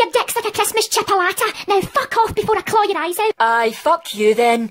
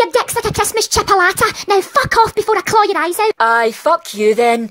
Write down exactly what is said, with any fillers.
Your dick's like a Christmas chipolata. Now fuck off before I claw your eyes out. Aye, fuck you then.